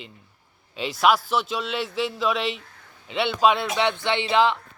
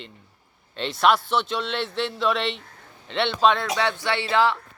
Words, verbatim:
এই সাতশো চল্লিশ দিন ধরেই রেলপাড়ের ব্যবসায়ীরা